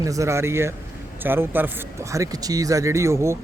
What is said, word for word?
नज़र आ रही है। चारों तरफ हर एक चीज़ आ जिहड़ी ओह